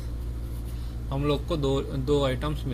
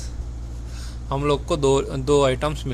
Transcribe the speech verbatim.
हम लोग को दो दो आइटम्स